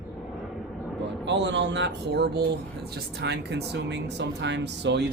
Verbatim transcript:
But all in all, not horrible. It's just time consuming sometimes, so you